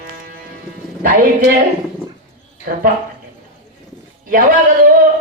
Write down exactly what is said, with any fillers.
ತಾಯಿದ್ದೆ ಯಾವಾಗಲೂ